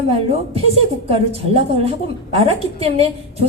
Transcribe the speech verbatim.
말로 폐쇄 국가로 전락을 하고 말았기 때문에